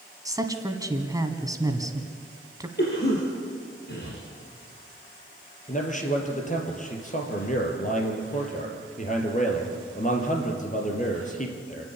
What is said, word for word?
Such virtue hath this medicine. To Whenever she went to the temple, she saw her mirror lying in the courtyard, behind a railing, among hundreds of other mirrors heaped